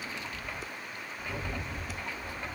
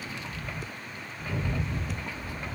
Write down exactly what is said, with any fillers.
(no speech)